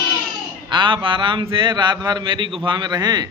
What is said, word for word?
आप आराम से रात भर मेरी गुफा में रहें।